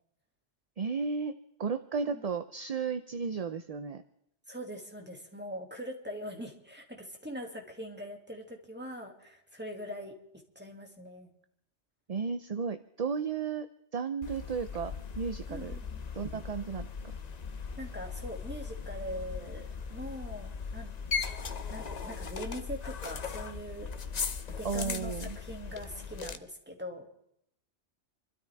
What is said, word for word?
ええ、ご、ろっかいだと週いち以上ですよね。そうです、そうです。もう狂ったようになんか好きな作品がやってる時は、それぐらい行っちゃいますね。ええ、すごい。どういうジャンルというか、ミュージカル、どんな感じなんですか？なんかそう、ミュージカルの、なん、なん、なんかレミゼとかそういうデおカめの作お。品が好きなんですけど、